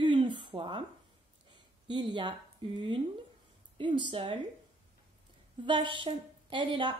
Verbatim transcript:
une fois, il y a une, une seule vache. Elle est là.